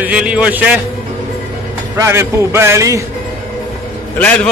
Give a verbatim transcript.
Dzieliło się prawie pół beli. Ledwo